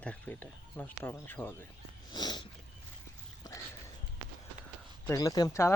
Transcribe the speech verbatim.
থাকবে, এটা নষ্ট হবে না সহজে। তো এগুলো থেকে চারা